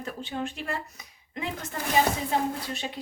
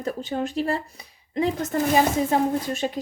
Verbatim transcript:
uciążliwe. No i postanowiłam sobie zamówić już jakieś